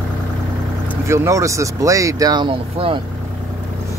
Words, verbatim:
If you'll notice this blade down on the front,